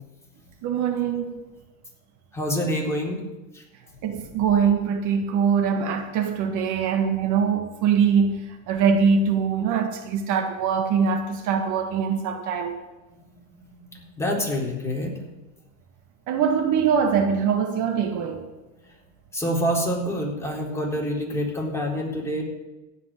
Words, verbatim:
Good morning. How's the day going? It's going pretty good. I'm active today and you know fully ready to you know actually start working. I have to start working in some time. That's really great. And what would be yours? I mean, how was your day going? So far, so good. I have got a really great companion today.